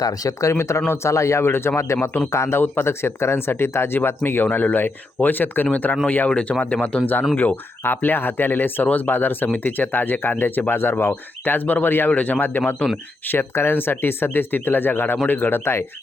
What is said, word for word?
नमस्कार शेतकरी मित्रांनो, चला या व्हिडिओच्या माध्यमातून कांदा उत्पादक शेतकऱ्यांसाठी ताजी बातमी घेऊन आलेलो आहे। होय शेतकरी मित्रांनो, या व्हिडिओच्या माध्यमातून जाणून घेऊ आपल्या हाती आलेले सर्वच बाजार समितीचे ताजे कांद्याचे बाजारभाव। त्याचबरोबर या व्हिडिओच्या माध्यमातून शेतकऱ्यांसाठी सद्यस्थितीला ज्या घडामोडी घडत आहे